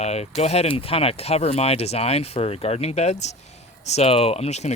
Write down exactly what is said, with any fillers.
uh, go ahead and kind of cover my design for gardening beds. So I'm just going